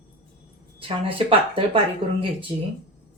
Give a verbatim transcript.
छान अशी पातळ पारी करून घ्यायची.